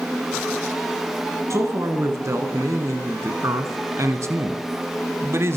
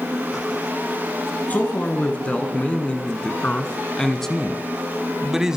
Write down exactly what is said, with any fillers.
So far we've dealt mainly with the Earth and Team, but is